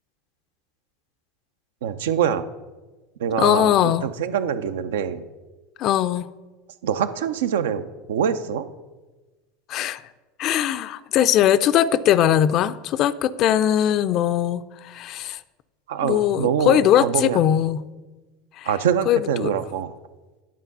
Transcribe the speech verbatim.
야, 친구야, 내가 어, 문득 생각난 게 있는데, 어. 너 학창 시절에 뭐 했어? 학창 시절에 초등학교 때 말하는 거야? 초등학교 때는 뭐, 아, 뭐, 거의 너무, 어, 뭐 놀았지, 그냥, 뭐. 아, 거의 초등학교 때는 놀, 놀았고.